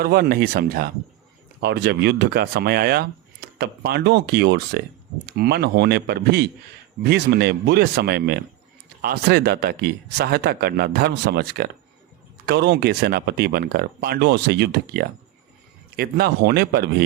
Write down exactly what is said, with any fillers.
पर वह नहीं समझा और जब युद्ध का समय आया तब पांडवों की ओर से मन होने पर भी भीष्म ने बुरे समय में आश्रयदाता की सहायता करना धर्म समझकर कौरवों के सेनापति बनकर पांडवों से युद्ध किया। इतना होने पर भी